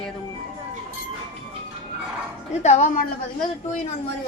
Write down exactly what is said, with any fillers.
இது தவா மாடல்ல பாத்தீங்கன்னா டூ இன் ஒன் மாதிரி